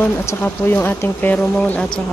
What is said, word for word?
at saka po yung ating pheromone at saka